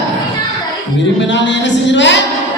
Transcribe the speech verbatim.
விரும்பினா என்ன செஞ்சிருவேன்?